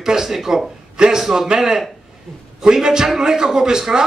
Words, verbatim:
pesnikom desno od mene, koji me čak nekako obeshrabrio